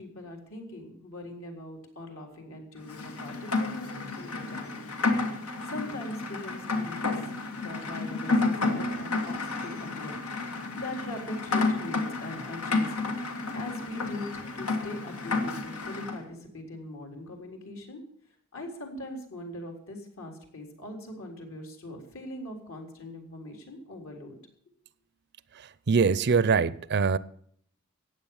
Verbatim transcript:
People are thinking, worrying about, or laughing at during a party in the dark. Sometimes becomes mindless, the violence is an obstacle at work. That rapid change creates an urgency, as we need to stay updated to fully participate in modern communication. I sometimes wonder if this fast pace also contributes to a feeling of constant information overload. Yes, you're right. Uh,